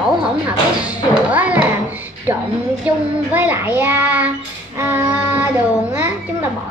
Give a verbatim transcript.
Ổ hỗn hợp với sữa là trộn chung với lại à, à, đường á, chúng ta bỏ